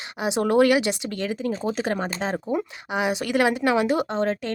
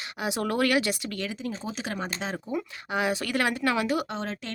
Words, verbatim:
So L'Oréal just இப்படி எடுத்து நீங்கள் கோத்துக்கிற மாதிரி தான் இருக்கும். ஸோ இதில் வந்துட்டு நான் வந்து ஒரு டென்